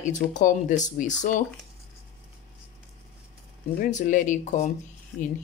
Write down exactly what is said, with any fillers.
it will come this way. So I'm going to let it come in